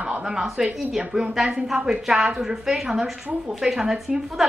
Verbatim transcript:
毛的嘛，所以一点不用担心它会扎，就是非常的舒服，非常的亲肤的